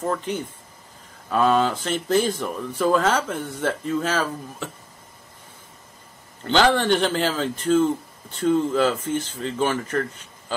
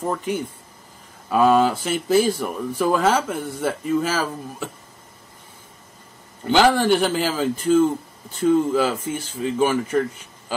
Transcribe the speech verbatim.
fourteenth, uh, Saint Basil. And so what happens is that you have, rather than just having two two uh, feasts going to church